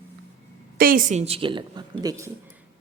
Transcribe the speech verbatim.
तेईस इंच के लगभग। देखिए